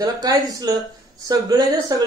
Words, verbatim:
त्याला काय दिसलं, सगळ्याच्या सगळ्या